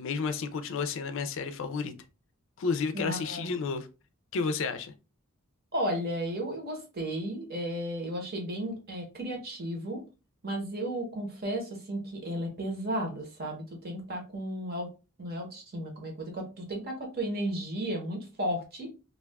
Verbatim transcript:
Mesmo assim, continua sendo a minha série favorita. Inclusive, quero assistir de novo. O que você acha? Olha, eu, eu gostei, é, eu achei bem é, criativo, mas eu confesso assim que ela é pesada, sabe? Tu tem que estar com, au- não é autoestima, como é que eu vou dizer? Tu tem que estar com a tua energia muito forte